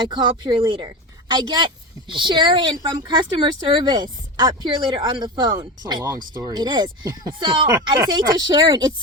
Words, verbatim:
I call Pure Leader. I get Sharon from customer service at Pure Leader on the phone. It's a long story. It is. So I say to Sharon, it's